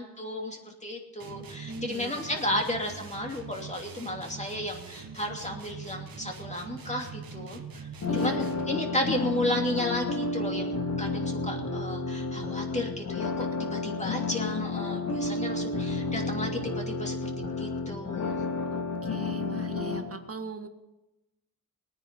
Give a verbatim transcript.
Gantung, seperti itu. Jadi memang saya nggak ada rasa malu kalau soal itu, malah saya yang harus ambil lang satu langkah gitu. Cuman ini tadi mengulanginya lagi itu loh yang kadang suka uh, khawatir gitu ya, kok tiba-tiba aja uh, biasanya langsung datang lagi tiba-tiba seperti begitu. Oke, wah iya ya Kak, kalau